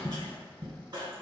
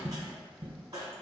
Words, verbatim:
(no speech)